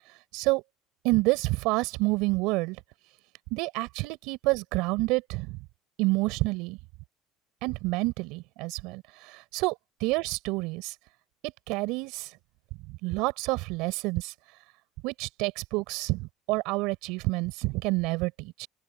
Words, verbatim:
So, in this fast moving world, they actually keep us grounded emotionally and mentally as well. So, their stories, it carries lots of lessons which textbooks or our achievements can never teach.